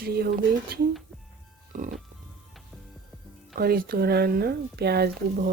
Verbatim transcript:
ये हो गई थी। और इस दौरान ना प्याज भी बहुत